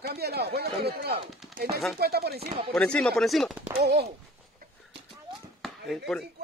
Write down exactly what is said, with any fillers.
Cámbiala, voy a por el otro lado. En el cincuenta por encima. Por, por encima, encima, por encima. Ojo, ojo. El por...